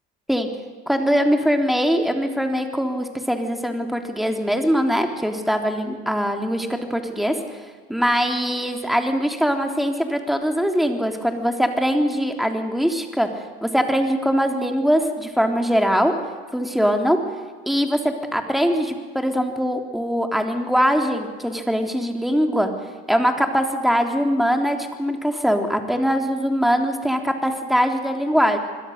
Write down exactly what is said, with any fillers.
Sim, quando eu me formei, eu me formei com especialização no português mesmo, né? Porque eu estudava a lin- a linguística do português. Mas a linguística ela é uma ciência para todas as línguas. Quando você aprende a linguística, você aprende como as línguas, de forma geral, funcionam. E você aprende, tipo, por exemplo, o, a linguagem, que é diferente de língua, é uma capacidade humana de comunicação. Apenas os humanos têm a capacidade da linguagem.